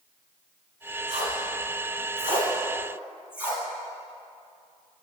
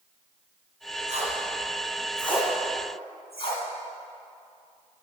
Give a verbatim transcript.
(no speech)